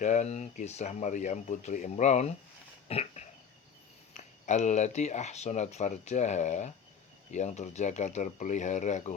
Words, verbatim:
dan kisah Maryam putri Imran allati ahsanat farjaha, yang terjaga terpelihara